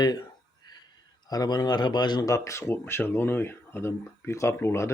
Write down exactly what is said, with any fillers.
Arabanın arka bagajını kaplısı kopmuş herhalde. Onu adam bir kaplı uladı.